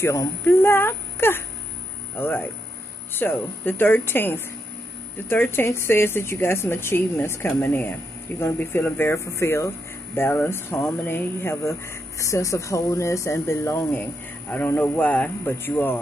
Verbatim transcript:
on black. All right. So the thirteenth, the thirteenth says that you got some achievements coming in. You're going to be feeling very fulfilled, balanced, harmony. You have a sense of wholeness and belonging. I don't know why, but you are.